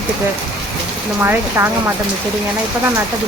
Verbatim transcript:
இந்த மழைக்கு தாங்க மாட்டேன் செடிங்க. ஏன்னா இப்போ தான் நட்டது